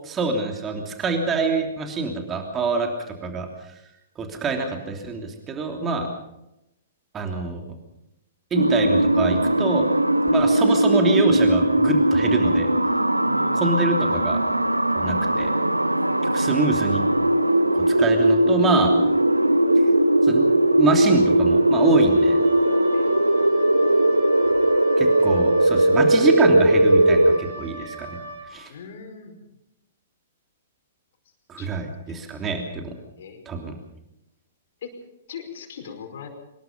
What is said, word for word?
そうなんですよ。あの使いたいマシンとか、パワーラックとかが、こう使えなかったりするんですけど、まあ、あの、エニタイムとか行くと、まあ、そもそも利用者がぐっと減るので、混んでるとかがこうなくて、結構スムーズにこう使えるのと、まあ、そのマシンとかも、まあ、多いんで、結構、そうです。待ち時間が減るみたいなのは結構いいですかね。ぐらいですかね、でも、多分。え、月どのぐらい